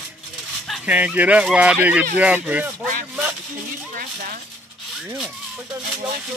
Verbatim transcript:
Can't get up while nigga jumping. Can you scratch that? Yeah.